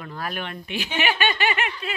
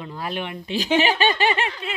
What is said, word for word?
હાલો આંટી